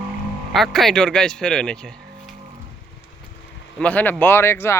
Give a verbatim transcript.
આખા ઢોર ગાઈસ ફેરવે નાખે. એમાં છે ને બર એક જા